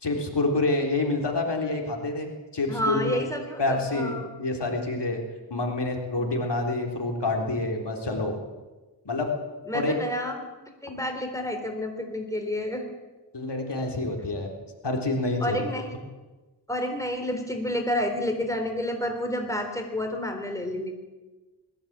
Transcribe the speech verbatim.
Chips Kurkure यही मिलता था पहले, यही खाते थे, चिप्स हाँ कुरकुरे यही सब जो पेप्सी, हाँ। ये सारी चीजें। मम्मी ने रोटी बना दी, फ्रूट काट दिए, बस चलो, मतलब। मैं और तो एक नया पिकनिक बैग लेकर आई थी अपने पिकनिक के लिए। लड़कियां ऐसी होती है, हर चीज नहीं और एक चाहिए। नई और एक नई लिपस्टिक भी लेकर आई थी लेके जाने के लिए, पर वो जब बैग चेक हुआ तो मैम ने ले ली।